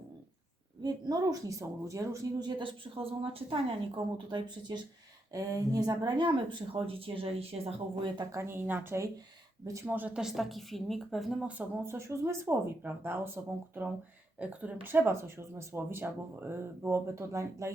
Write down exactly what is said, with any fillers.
no różni są ludzie, różni ludzie też przychodzą na czytania, nikomu tutaj przecież nie zabraniamy przychodzić, jeżeli się zachowuje tak, a nie inaczej. Być może też taki filmik pewnym osobom coś uzmysłowi, prawda? Osobom, którą, którym trzeba coś uzmysłowić, albo byłoby to dla, dla